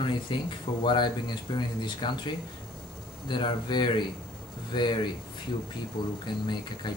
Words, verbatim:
I think, for what I've been experiencing in this country, there are very, very few people who can make a